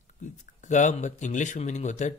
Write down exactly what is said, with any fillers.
का इंग्लिश में मीनिंग होता है